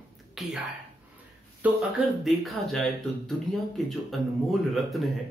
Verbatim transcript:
किया है। तो अगर देखा जाए तो दुनिया के जो अनमोल रत्न है